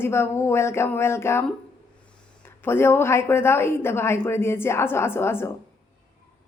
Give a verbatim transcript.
বাবু welcome welcome. Fuzzy বাবু high করে দাও, এই দেখো হাই করে দিয়েছে, আসো আসো আসো।